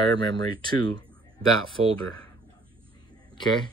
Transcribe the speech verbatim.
memory to that folder. Okay.